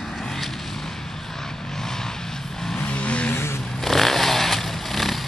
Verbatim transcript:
(no speech)